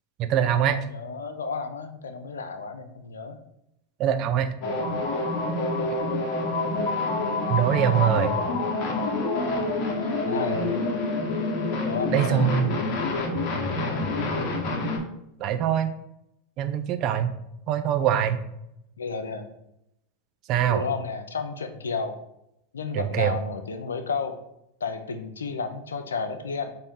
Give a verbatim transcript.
Nghe tới lượt ông ấy. Nhớ rõ lắm á, tên ông ấy lạ quá nên không nhớ. Tới lượt ông ấy. Đố đi ông ơi. Đây, đố Đây rồi. ông. Lại thôi. Nhanh lên chứ trời. Thôi thôi hoài. Bây giờ nè, đố Sao? ông nè, trong truyện Kiều, nhân vật Truyện Kiều. nào nổi tiếng với câu tài tình chi lắm cho trời đất ghen?